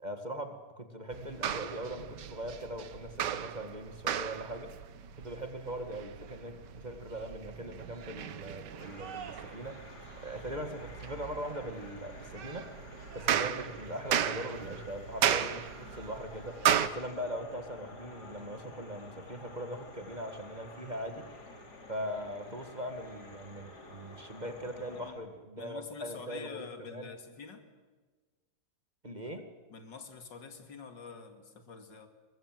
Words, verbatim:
بصراحه كنت بحب الاجواء دي قوي لما كنت صغير كده، وكنا سوا مثلا جايين من السعوديه ولا حاجه، كنت بحب الحوار ده قوي، فكره انك تسافر بقى من مكان لمكان في السفينه. تقريبا سافرنا مره واحده بالسفينه، بس كانت من احلى التجارب اللي عشتها في البحر كده. مثلا بقى لو انت اصلا واخدين لما مثلا كنا مسافرين فكنا بناخد كابينه عشان ننام فيها عادي، فتبص بقى من من الشباك كده تلاقي البحر من قدامك مصر وحاجه تاني للسعودية وكمان بالسفينة؟ الايه؟ من مصر للسعودية سفينة ولا السفر ازاي؟